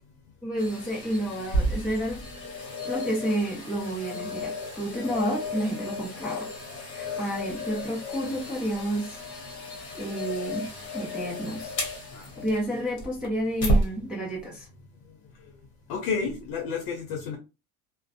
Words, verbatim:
Pues no sé, innovador. Ese era lo que se lo movían. Mira, producto innovador y la gente lo compraba. A ver, ¿qué otro curso podríamos eh, meternos? Podría ser repostería de, de galletas. Ok, la- las galletas suenan.